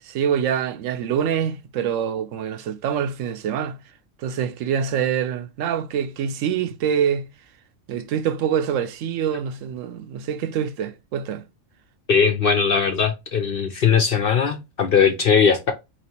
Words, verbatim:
Sí, pues ya, ya es lunes, pero como que nos saltamos el fin de semana. Entonces quería saber, nada, pues, ¿qué, qué hiciste? Estuviste un poco desaparecido, no sé, no, no sé qué estuviste. Cuéntame. Sí, bueno, la verdad, el fin de semana aproveché y viajar.